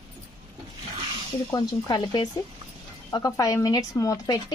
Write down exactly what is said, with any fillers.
ఇది కొంచెం కలిపేసి ఒక ఫైవ్ మినిట్స్ మూత పెట్టి